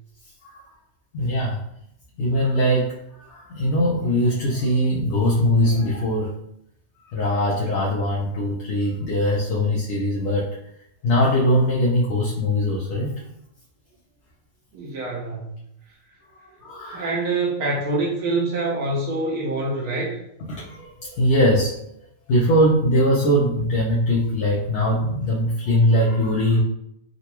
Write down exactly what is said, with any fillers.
Yeah, even like you know, we used to see ghost movies before Raj, Raj one, two, three. There are so many series, but now they don't make any ghost movies also, right? Yeah, yeah. And uh, patriotic films have also evolved, right? Yes. Before they were so dramatic, like now the film like Yuri